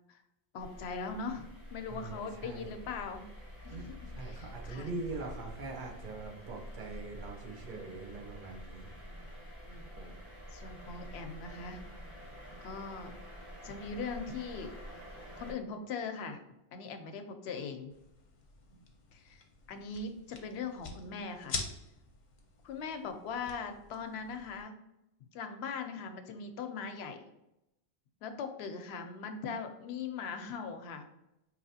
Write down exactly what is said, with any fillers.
ตอบใจแล้วเนาะไม่รู้ว่าเขาใช่ได้ยินหรือเปล่าใช่เขาอาจจะไม่ได้ยินหรอกครับแค่อาจจะปลอบใจเราเฉยๆอะไรประมาณนี้ส่วนของแอมนะคะก็จะมีเรื่องที่คนอื่นพบเจอค่ะอันนี้แอมไม่ได้พบเจอเองอันนี้จะเป็นเรื่องของคุณแม่ค่ะคุณแม่บอกว่าตอนนั้นนะคะหลังบ้านนะคะมันจะมีต้นไม้ใหญ่แล้วตกดึกอะค่ะมันจะมีหมาเห่าค่ะ